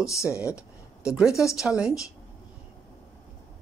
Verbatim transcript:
said, the greatest challenge